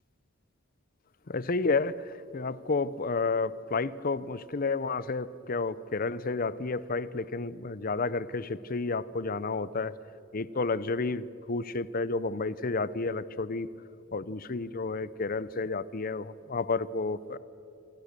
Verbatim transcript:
वैसे ही है, आपको फ्लाइट तो मुश्किल है वहाँ से, क्या केरल से जाती है फ़्लाइट, लेकिन ज़्यादा करके शिप से ही आपको जाना होता है। एक तो लग्जरी क्रूज शिप है जो बम्बई से जाती है लक्षद्वीप, और दूसरी जो है केरल से जाती है, वहाँ पर वो